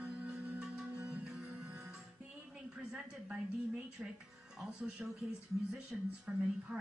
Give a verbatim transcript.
The evening presented by D Matrix also showcased musicians from many parts